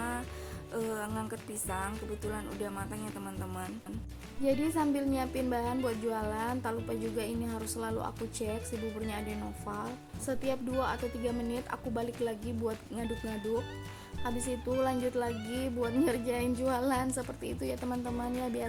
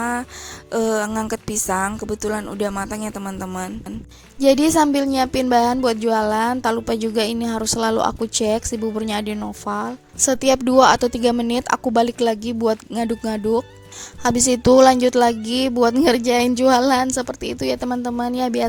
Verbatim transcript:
uh, ngangkat pisang, kebetulan udah matang ya teman-teman. Jadi sambil nyiapin bahan buat jualan, tak lupa juga ini harus selalu aku cek si buburnya Adenoval. Setiap dua atau tiga menit aku balik lagi buat ngaduk-ngaduk. Habis itu lanjut lagi buat ngerjain jualan, seperti itu ya teman-teman ya, biasa